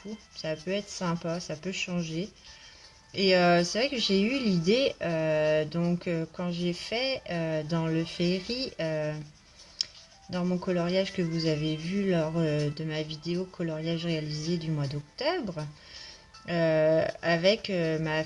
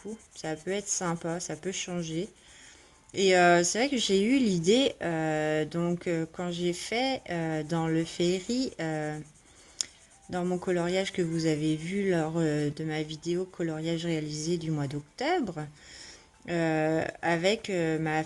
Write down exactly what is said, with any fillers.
Ça peut être sympa, ça peut changer. Et euh, c'est vrai que j'ai eu l'idée, euh, donc euh, quand j'ai fait euh, dans le Féerie, euh, dans mon coloriage que vous avez vu lors euh, de ma vidéo coloriage réalisé du mois d'octobre, euh, avec euh, ma